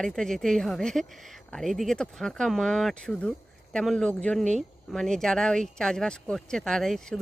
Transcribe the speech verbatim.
বাড়িতে যেতেই হবে। আর এইদিকে তো ফাঁকা মাঠ, শুধু তেমন লোকজন নেই, মানে যারা ওই চাষবাস করছে তারাই শুধু